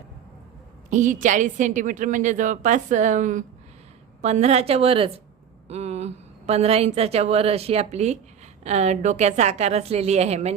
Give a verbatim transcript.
ही चाळीस सेंटीमीटर म्हणजे जवळपास पंधराच्या वरच पंधरा इंचाच्या वर अशी आपली डोक्याचा आकार असलेली आहे. म्हणजे